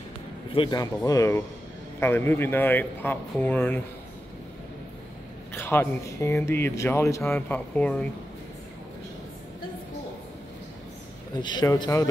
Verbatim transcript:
If you look down below, have a movie night, popcorn, cotton candy, Jolly Time popcorn. This is cool. It's showtime.